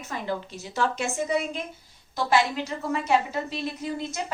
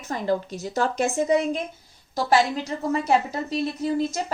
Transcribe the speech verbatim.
Find out कीजिए। तो आप कैसे करेंगे, तो पेरीमीटर को मैं कैपिटल पी लिख रही हूँ नीचे,